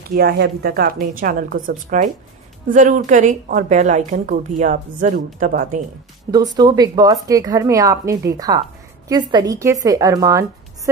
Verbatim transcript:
किया है अभी तक आपने चैनल को सब्सक्राइब जरूर करें और बेल आइकन को भी आप जरूर दबा दें। दोस्तों, बिग बॉस के घर में आपने देखा किस तरीके से अरमान